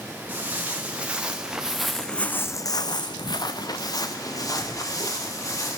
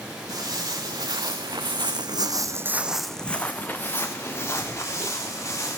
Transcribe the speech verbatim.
(no speech)